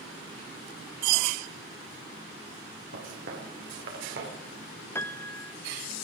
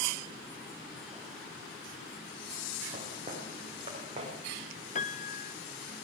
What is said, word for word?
(no speech)